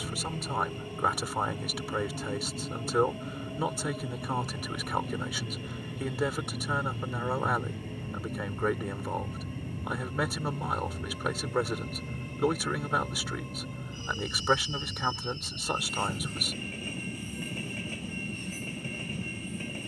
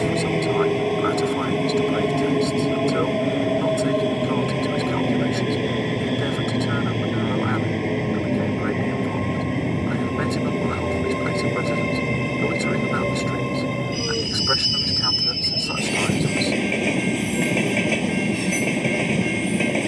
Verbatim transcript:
for some time, gratifying his depraved tastes, until, not taking the cart into his calculations, he endeavoured to turn up a narrow alley, and became greatly involved. I have met him a mile from his place of residence, loitering about the streets, and the expression of his countenance at such times was